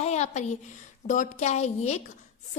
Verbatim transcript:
है यहाँ पर ये डॉट क्या है, ये एक